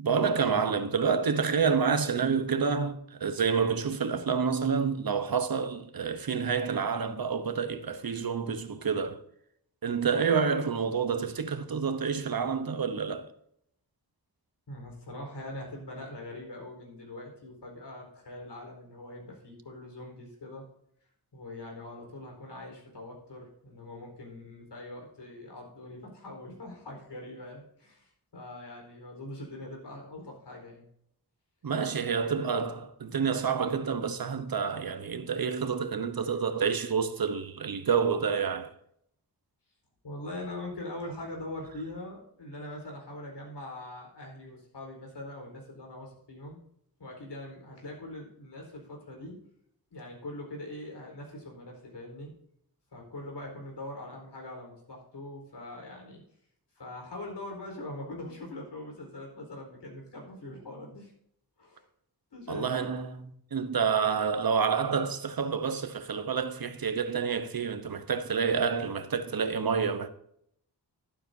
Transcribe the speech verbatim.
بقولك يا معلم دلوقتي تخيل معايا سيناريو كده زي ما بتشوف في الأفلام مثلا لو حصل آه، في نهاية العالم بقى وبدأ يبقى فيه زومبيز وكده. أنت إيه رأيك في الموضوع ده؟ تفتكر هتقدر تعيش في العالم ده ولا لأ؟ أنا الصراحة يعني هتبقى نقلة غريبة أوي من دلوقتي وفجأة أتخيل العالم إن هو يبقى فيه كله زومبيز كده. ويعني وعلى طول هكون عايش في توتر إن هو ممكن في أي وقت يعضوني فتحول في حاجة غريبة يعني. فيعني ما أظنش الدنيا تبقى ألطف حاجة يعني. ماشي، هي هتبقى الدنيا صعبة جدا، بس أنت يعني أنت إيه خططك إن أنت تقدر تعيش في وسط ال- الجو ده يعني؟ والله أنا ممكن أول حاجة أدور فيها اللي أنا مثلا أحاول أجمع أهلي وأصحابي مثلا أو الناس اللي أنا واثق فيهم. وأكيد يعني هتلاقي كل الناس في الفترة دي يعني كله كده ايه نفسي ثم نفسي فاهمني. فكله بقى يكون يدور على اهم حاجه على مصلحته فيعني فحاول ادور بقى شبه ما كنا بنشوف الافلام والمسلسلات مثلا مكان نتخبى فيه والحوارات دي. انت شايف والله ايه؟ أنت لو على قد هتستخبى بس فخلي بالك في احتياجات تانية كتير، أنت محتاج تلاقي أكل، محتاج تلاقي مية.